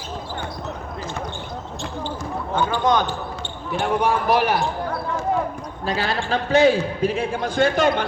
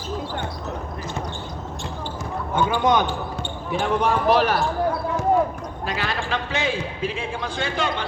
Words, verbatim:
Agramon, binababa ang bola. Naghahanap ng play. Binigay ka Mansueto.